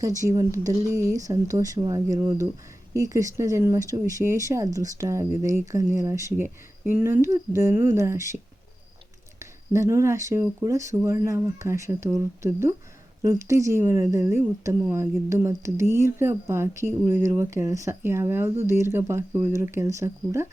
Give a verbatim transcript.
ಜೀವನದಲ್ಲಿ ಸಂತೋಷವಾಗಿರೋದು. ಈ ಕೃಷ್ಣ ಜನ್ಮಾಷ್ಟಮಿ ವಿಶೇಷ ಅದೃಷ್ಟ ಆಗಿದೆ ಈ ಕನ್ಯಾ ರಾಶಿಗೆ. ಇನ್ನೊಂದು ಧನುರಾಶಿ. ಧನುರಾಶಿಯು ಕೂಡ ಸುವರ್ಣಾವಕಾಶ ತೋರುತ್ತಿದ್ದು ವೃತ್ತಿ ಜೀವನದಲ್ಲಿ ಉತ್ತಮವಾಗಿದ್ದು ಮತ್ತು ದೀರ್ಘ ಬಾಕಿ ಉಳಿದಿರುವ ಕೆಲಸ, ಯಾವ್ಯಾವುದು ದೀರ್ಘ ಬಾಕಿ ಉಳಿದಿರೋ ಕೆಲಸ ಕೂಡ